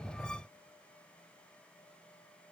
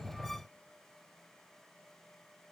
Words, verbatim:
(no speech)